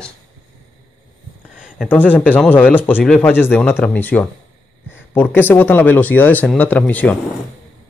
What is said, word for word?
Entonces empezamos a ver las posibles fallas de una transmisión. ¿Por qué se botan las velocidades en una transmisión?